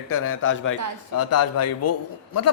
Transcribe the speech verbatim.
actor हैं ताज भाई ताज, ताज भाई वो मतलब